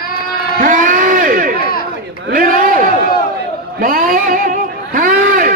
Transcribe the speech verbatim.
hai, lên đâu, một, hai.